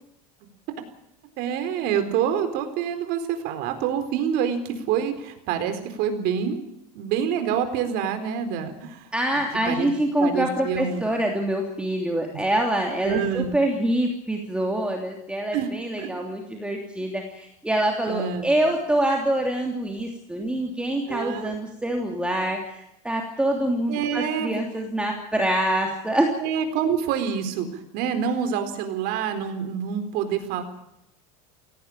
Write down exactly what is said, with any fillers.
É, eu tô eu tô vendo você falar, tô ouvindo aí que foi parece que foi bem bem legal apesar, né, da Ah, que a pare gente encontrou a parecia um professora do meu filho, ela ela é Hã. super hippiezona, assim, ela é bem legal, muito divertida, e ela falou: Hã. "Eu tô adorando isso, ninguém tá usando celular, tá todo mundo com as É. crianças na praça". É, como foi isso, né, não usar o celular, não não poder falar